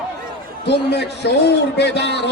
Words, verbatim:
तुम में शऊर बेदार